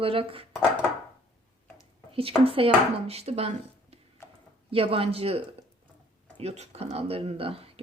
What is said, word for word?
olarak hiç kimse yapmamıştı. Ben yabancı YouTube kanallarında